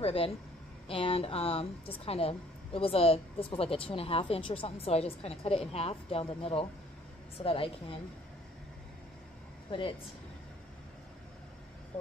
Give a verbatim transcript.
ribbon, and um, just kind of, it was a, this was like a two and a half inch or something, so I just kind of cut it in half down the middle so that I can put it